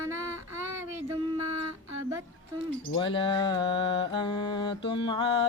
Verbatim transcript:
أنا عابد ما عبدتم ولا أنتم عابدون